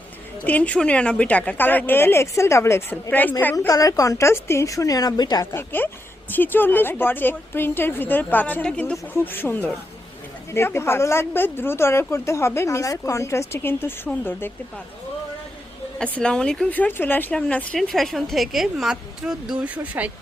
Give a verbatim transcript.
তিনশো নিরানব্বই টাকা। Colour L XL double XL, price maroon colour contrast তিনশো নিরানব্বই টাকা থেকে ছিচল্লিশ বডি চেক প্রিন্টের ভিতরে পাচ্ছেন, কিন্তু খুব সুন্দর দেখতে, ভালো লাগবে, দ্রুত অর্ডার করতে হবে। মিস কন্ট্রাস্টে কিন্তু সুন্দর দেখতে পাচ্ছেন। আসসালামু আলাইকুম স্যার, চলে আসলাম নাসরিন ফ্যাশন থেকে মাত্র দুইশো ষাট